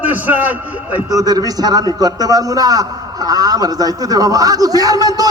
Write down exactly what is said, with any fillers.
তাই তোদের বিচার আমি করতে পারবো না, আমার যাইতে দে বাবা। চেয়ারম্যান